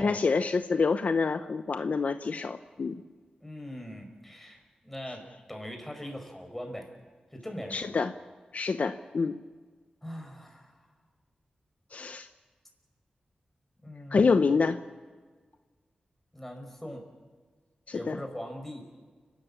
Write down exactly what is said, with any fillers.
他写的诗词流传的很广，那么几首，嗯嗯，那等于他是一个好官呗，是正面人物。是的，是的，嗯啊，很有嗯，名的，南宋也不是是的，皇帝，